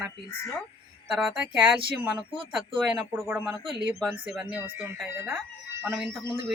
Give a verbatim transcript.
పీల్స్లో. తర్వాత కాల్షియం మనకు తక్కువైనప్పుడు కూడా మనకు లీఫ్ బన్స్ ఇవన్నీ వస్తూ ఉంటాయి కదా. మనం ఇంతకుముందు